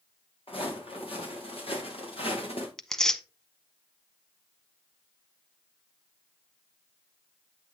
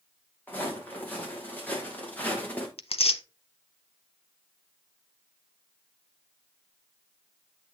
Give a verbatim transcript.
(no speech)